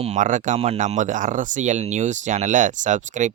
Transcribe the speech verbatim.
மறக்காமல் நமது அரசியல் நியூஸ் சேனலை சப்ஸ்கிரைப்